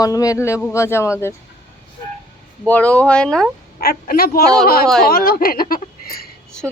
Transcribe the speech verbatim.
জন্মের লেবু গাছ আমাদের বড় হয় না, না বড় হয়, ফল হয় না।